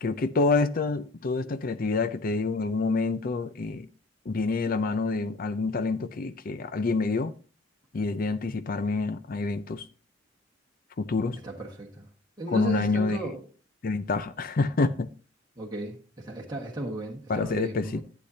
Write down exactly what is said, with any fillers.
Creo que toda esta, toda esta creatividad que te digo en algún momento eh, viene de la mano de algún talento que, que alguien me dio y desde anticiparme a, a eventos futuros Está perfecto. con un Entonces, año de, estando... de ventaja, Ok, está, está, está muy bien, está para muy ser bien. específico.